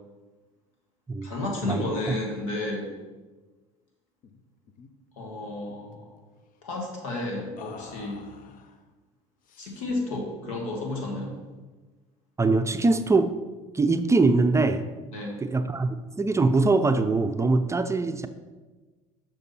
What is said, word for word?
간 맞추는 많이 거네. 했고. 근데 어 파스타에 혹시 치킨 스톡 그런 거 써보셨나요? 아니요, 치킨 스톡이 있긴 있는데 네. 그 약간 쓰기 좀 무서워가지고 너무 짜지지